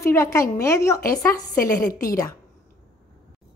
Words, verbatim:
fibra acá en medio, esa se le retira.